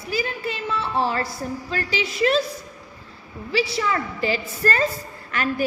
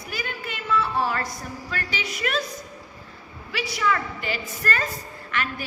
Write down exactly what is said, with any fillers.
Sclerenchyma are simple tissues which are dead cells and they